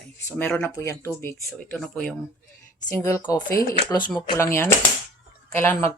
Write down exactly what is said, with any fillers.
So, meron na po yung tubig. So, ito na po yung single coffee. I-close mo po lang yan. Kailangan mag